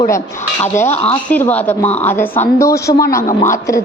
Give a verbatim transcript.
கூட அதை ஆசீர்வாதமாக, அதை சந்தோஷமாக நாங்கள் மாற்றுறது